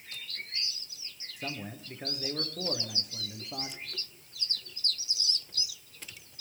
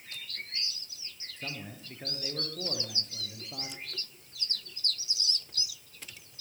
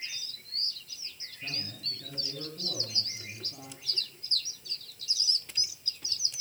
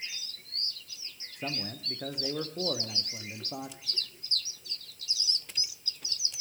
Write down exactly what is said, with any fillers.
Some went because they were poor in Iceland and thought,